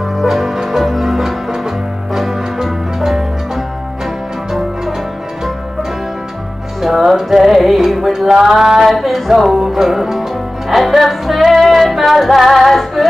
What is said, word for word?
Someday when life is over and I've said my last goodbye,